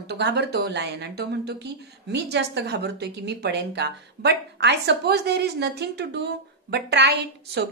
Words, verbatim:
तो घाबरतो लायन आणि तो म्हणतो की मीच जास्त घाबरतोय की मी पडेन का. But I suppose there is nothing to do but try it. So